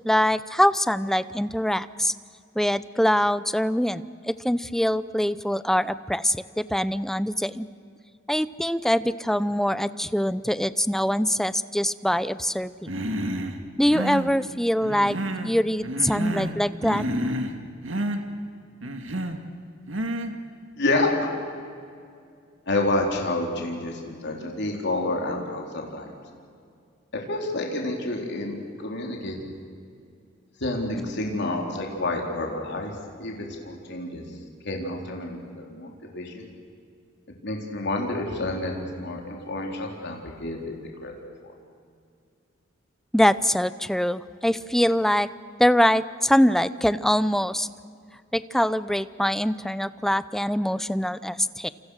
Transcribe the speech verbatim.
like how sunlight interacts with clouds or wind. It can feel playful or oppressive depending on the day. I think I become more attuned to its nuances just by observing. Do you ever feel like you read sunlight like that? Yeah. I watch how it changes intensity, color, and tone sometimes. It feels like a nature in communicating, sending signals like quiet verbal highs, even small changes can alter my mood or motivation. It makes me wonder if sunlight is more influential than we give it the credit for. That's so true. I feel like the right sunlight can almost recalibrate my internal clock and emotional state.